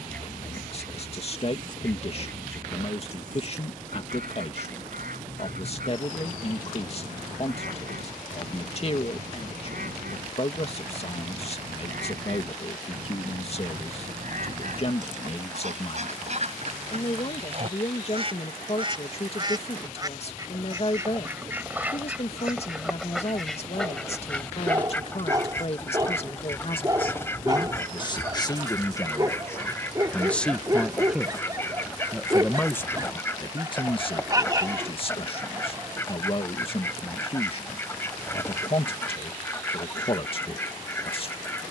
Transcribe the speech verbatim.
access to state conditions of the most efficient application of the steadily increasing quantities of material energy the progress of science makes available for human service to the general needs of mankind. And no wonder how the young gentlemen of quality are treated differently to us from their very birth. He has been fighting and having well in his ways to how much he can to brave his cousin of all hazards. We, the succeeding generation, can see quite clearly that for the most part the heating secret of these discussions arose from the confusion of the quantity to the quality of phosphate.